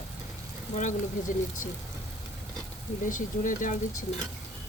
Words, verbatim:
বড়াগুলো ভেজে নিচ্ছি, বেশি জোরে জাল দিচ্ছি না।